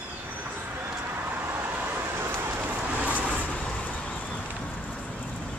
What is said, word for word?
(no speech)